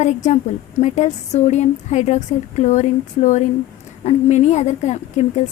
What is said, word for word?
For example, metals, sodium hydroxide, chlorine, fluorine, and many other chemicals